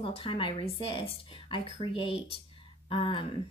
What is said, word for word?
time I resist, I create um,